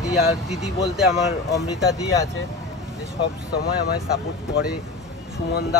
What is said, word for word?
আর দিদি বলতে আমার অমৃতা দি আছে, যে সব সময় আমায় সাপোর্ট করে। সুমন দা